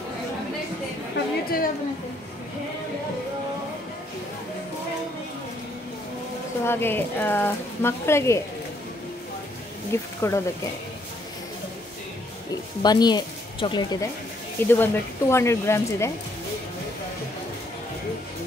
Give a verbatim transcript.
Have you did everything? So ಹಾಗೆ ಮಕ್ಕಳಿಗೆ gift ಕೊಡೋದಕ್ಕೆ ಬನ್ನಿ ಚಾಕ್ಲೇಟ್ ಇದೆ. ಇದು ಬಂದ್ಬಿಟ್ಟು ಟೂ ಹಂಡ್ರೆಡ್ ಗ್ರಾಮ್ಸ್ ಇದೆ.